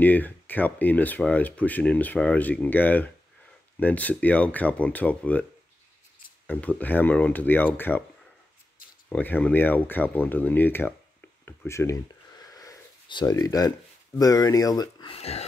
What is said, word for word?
new cup in as far as pushing in as far as you can go. Then sit the old cup on top of it and put the hammer onto the old cup, like hammer the old cup onto the new cup to push it in, so you don't burr any of it.